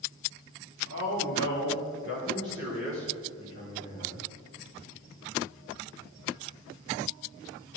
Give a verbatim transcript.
Oh, no, nothing serious, returned the man.